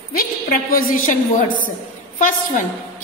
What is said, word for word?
with preposition words. First one,